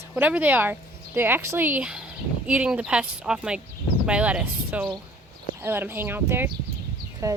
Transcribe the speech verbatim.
whatever they are, they're actually eating the pests off my, my lettuce. So I let them hang out there.